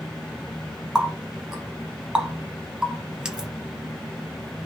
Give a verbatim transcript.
(no speech)